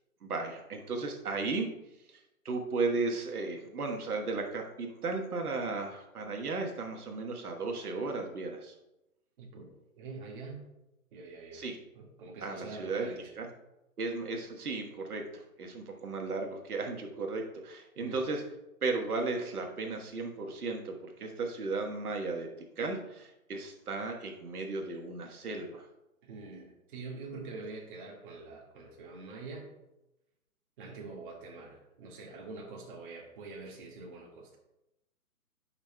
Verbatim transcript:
Vaya, entonces ahí tú puedes, eh, bueno, o sea, de la capital para para allá está más o menos a doce horas, vieras. Ujú, eh, allá. Ya, ya, ya. Sí, Mm, como que se a hace la la ciudad de diferencia. Tikal. Es es sí, correcto, es un poco más largo que ancho, correcto. Ujú. Entonces, pero vale la pena cien por ciento, porque esta ciudad maya de Tikal está en medio de una selva. Mm, sí, yo, yo creo que me voy a quedar con la, con la ciudad maya, la antigua Guatemala. No sé, alguna costa voy a, voy a ver si decir alguna costa.